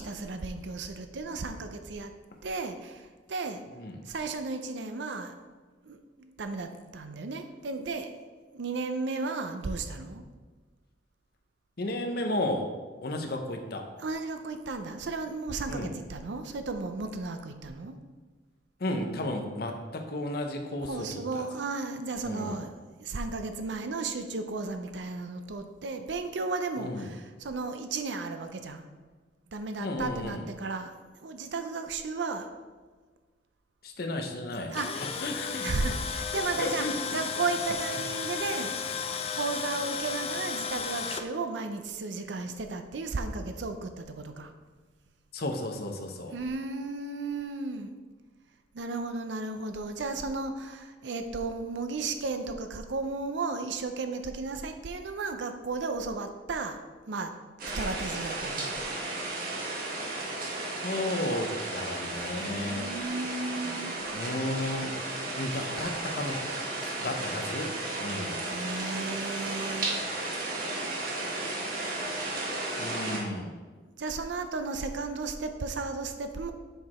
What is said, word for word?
ひたすら勉強するっていうのをさんかげつやってで、うん、最初のいちねんはダメだったんだよね。で、でにねんめはどうしたの？にねんめも同じ学校行った。同じ学校行ったんだ。それはもうさんかげつ行ったの？うん、それとももっと長く行ったの？うん、多分全く同じコースを。あ、じゃあその、うん、さんかげつまえの集中講座みたいなのを通って勉強はでも、うん、そのいちねんあるわけじゃん。ダメだったってなってから、うんうんうん、自宅学習はしてないしてない。あでまたじゃあ学校行ったタイミングで講座を受けながら自宅学習を毎日数時間してたっていうさんかげつを送ったってことか。そうそうそうそうそう。うーん、なるほどなるほど。じゃあそのえーと模擬試験とか過去問を一生懸命解きなさいっていうのは学校で教わったまあストラテジーだった。そうだね。うん、だったかも。だったはず。うん。じゃあその後のセカンドステップ、サードステップも